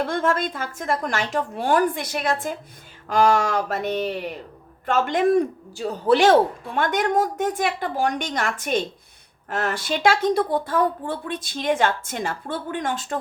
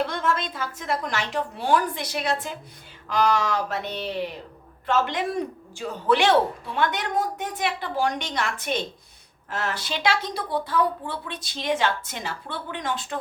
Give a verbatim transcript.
স্টেবলভাবেই থাকছে। দেখো night of wands এসে গেছে। মানে প্রবলেম হলেও তোমাদের মধ্যে যে একটা বন্ডিং আছে সেটা কিন্তু কোথাও পুরোপুরি ছিঁড়ে যাচ্ছে না, পুরোপুরি নষ্ট